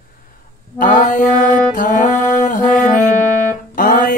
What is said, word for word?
आया था हरी